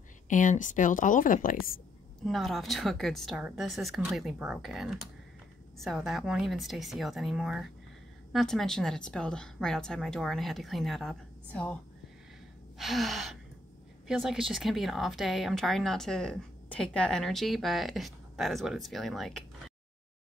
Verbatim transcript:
and spilled all over the place. Not off to a good start. This is completely broken. So that won't even stay sealed anymore. Not to mention that it spilled right outside my door and I had to clean that up. So, feels like it's just gonna be an off day. I'm trying not to take that energy, but that is what it's feeling like.